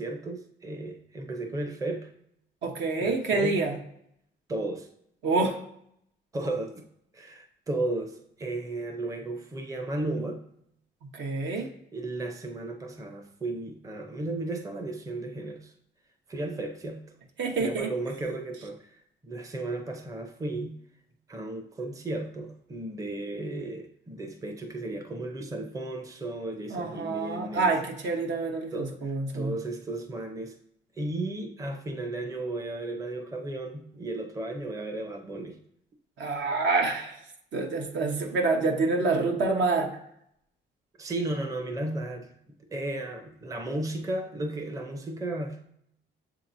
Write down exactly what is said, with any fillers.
Eh, empecé con el F E P. Ok, el ¿qué F E P, día? todos, Uh, todos, todos. Eh, luego fui a Maluma. ok. Y la semana pasada fui a. Mira, mira esta variación de géneros. Fui al F E P, ¿cierto? Fui a Maluma, que es reggaetón. La semana pasada fui a un concierto de despecho que sería como Luis Alfonso, Jason Ajá. Ay, Jiménez, qué chévere ir a ver a Alfonso to- Alfonso. todos estos manes. Y a final de año voy a ver el Eladio Carrión y el otro año voy a ver a Bad Bunny. Ah, ya ya estás, espera, ya tienes la ruta armada. Sí, no, no, no, a mí la verdad, eh, la música, lo que, la música